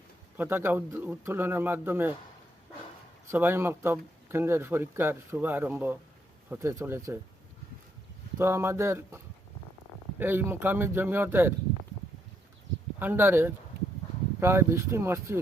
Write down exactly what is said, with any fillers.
পতাকা উত্তোলনের মাধ্যমে সবাই মক্তব কেন্দ্রের পরীক্ষার শুভারম্ভ হতে চলেছে। তো আমাদের এই মুকামি জমিয়তের আন্ডারে প্রায় বিশটি মসজিদ